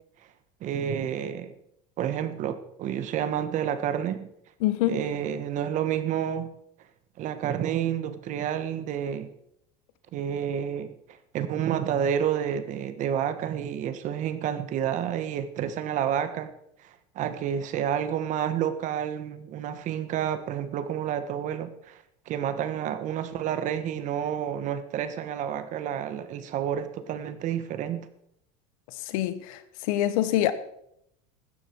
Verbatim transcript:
eh, por ejemplo, porque yo soy amante de la carne, Ujú. eh, no es lo mismo la carne industrial de que es un matadero de, de- de vacas y eso es en cantidad y estresan a la vaca, a que sea algo más local, una finca, por ejemplo, como la de tu abuelo, que matan a una sola res y no, no estresan a la vaca, la- la- el sabor es totalmente diferente. Sí, sí, eso sí.